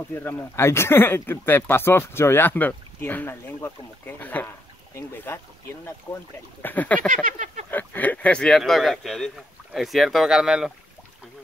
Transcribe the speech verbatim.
Sí, Ramón. Ay, ¿qué te pasó chollando? Tiene una lengua como que es la lengua de gato, tiene una contra. Es cierto, es cierto, Carmelo.